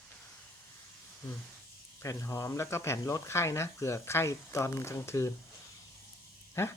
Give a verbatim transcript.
แผ่นหอมแล้วก็แผ่นลดไข้นะเผื่อไข้ตอนกลางคืนนะ